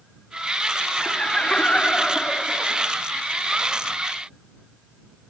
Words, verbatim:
(no speech)